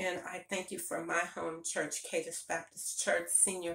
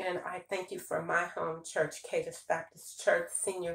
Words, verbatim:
And I thank you for my home church, Cadiz Baptist Church Senior